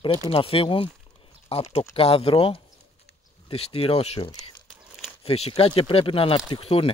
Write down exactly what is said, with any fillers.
πρέπει να φύγουν από το κάδρο της στηρώσεως. Φυσικά και πρέπει να αναπτυχθούν